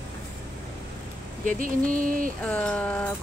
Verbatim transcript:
Jadi ini uh,